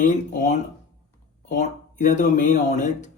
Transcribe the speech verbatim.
main on on ഇതിനകത്ത് main on